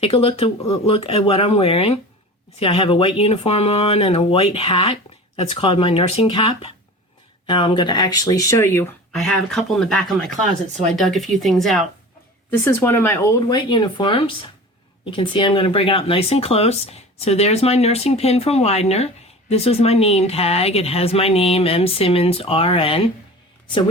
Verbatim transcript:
Take a look to look at what I'm wearing. See, I have a white uniform on and a white hat. That's called my nursing cap. Now I'm going to actually show you. I have a couple in the back of my closet, so I dug a few things out. This is one of my old white uniforms. You can see I'm going to bring it up nice and close. So there's my nursing pin from Widener. This was my name tag. It has my name, M. Simmons, R N. So we